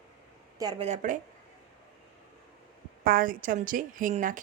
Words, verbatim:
ત્યારબાદ આપણે પાંચ ચમચી હિંગ નાખી